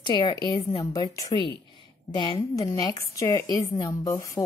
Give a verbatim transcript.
stair is number three. Then the next stair is number four.